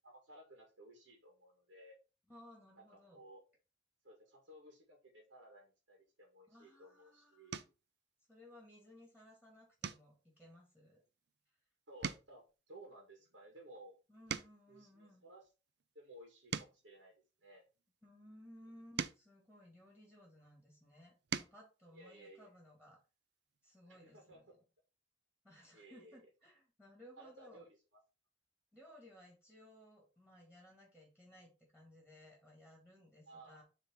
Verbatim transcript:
あんま辛くなくて美味しいと思うので、ああ、なるなんかほど。こう、そうですね、鰹節かけてサラダにしたりしても美味しいと思うし、それは水にさらさなくてもいけます？そうだ、どうなんですかね。でも、うんうん水にさらしても美味しいかもしれないですね。うんうん。うーん、すごい料理上手なんですね。パッと思いやいいや浮かいぶのがすごいですね。あ、や。いやいやいや。なるほあなたは料ど。理します？料理は一応、まあ、やらなきゃいけないって感じではやるんですあが、